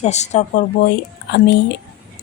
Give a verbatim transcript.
চেষ্টা করবই আমি